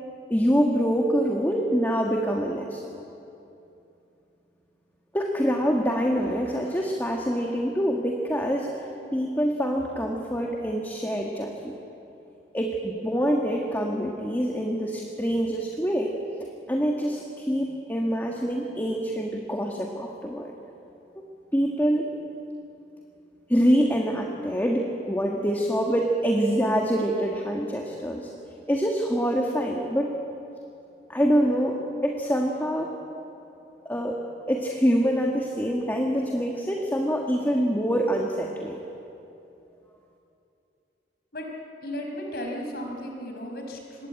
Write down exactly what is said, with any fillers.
you broke a rule, now become a lesson. The crowd dynamics are just fascinating too because people found comfort in shared judgment. It bonded communities in the strangest way, and I just keep imagining ancient gossip afterward. People reenacted what they saw with exaggerated hand gestures. It's just horrifying, but I don't know, it somehow uh, it's human at the same time, which makes it somehow even more unsettling. But let me tell you something, you know, which